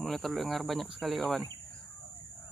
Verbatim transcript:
mulai terdengar banyak sekali kawan.